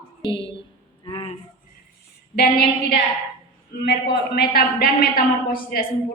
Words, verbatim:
Nah, dan yang tidak dan metamorfosis tidak sempurna